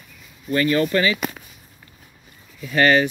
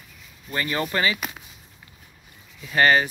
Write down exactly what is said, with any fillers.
when you open it, it has